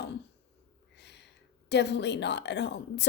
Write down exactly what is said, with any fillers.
home. Definitely not at home. So